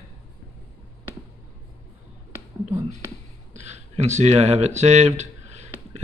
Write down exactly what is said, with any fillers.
Hold on. You can see I have it saved.